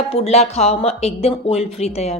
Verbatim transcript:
પુડલા ખાવામાં એકદમ ઓઇલ ફ્રી તૈયાર